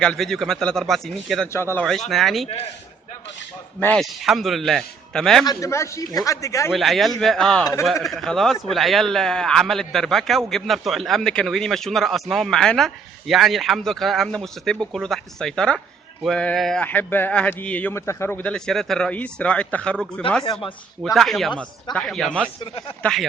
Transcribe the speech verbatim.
الفيديو كمان ثلاث اربع سنين كده ان شاء الله لو عشنا يعني. ماشي الحمد لله تمام. في حد ماشي في حد جاي والعيال ب... اه خلاص والعيال عملت دربكه وجبنا بتوع الامن كانوا يجي يمشونا رقصناهم معانا يعني. الحمد لله امن مستتب وكله تحت السيطره. واحب اهدي يوم التخرج ده لسياده الرئيس راعي التخرج في مصر. وتحيا مصر. وتحيا مصر. تحيا مصر. تحيا